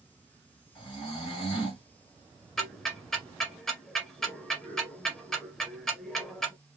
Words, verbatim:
(no speech)